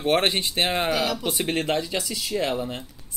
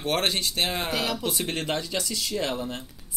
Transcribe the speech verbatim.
Agora a gente tem a, tem a possibilidade de assistir ela, né?